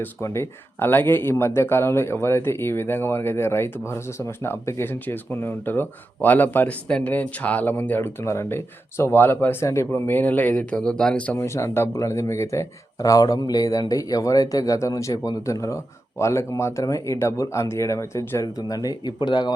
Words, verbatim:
చేసుకోండి. అలాగే ఈ మధ్య కాలంలో ఎవరైతే ఈ విధంగా మనకైతే రైతు భరోసా సంబంధించిన అప్లికేషన్ చేసుకుని ఉంటారో వాళ్ళ పరిస్థితి అంటే చాలామంది అడుగుతున్నారండి. సో వాళ్ళ పరిస్థితి అంటే ఇప్పుడు మే నెల ఏదైతే ఉందో దానికి సంబంధించిన డబ్బులు అనేది మీకైతే రావడం లేదండి. ఎవరైతే గతం నుంచి పొందుతున్నారో వాళ్ళకి మాత్రమే ఈ డబ్బులు అందియడం అయితే జరుగుతుందండి. ఇప్పుడు దాకా